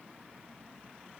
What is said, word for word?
(no speech)